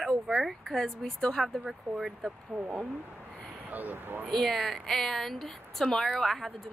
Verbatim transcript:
over because we still have to record the poem. Oh, the poem? Yeah, and tomorrow I have to do